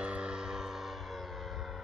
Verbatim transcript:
(no speech)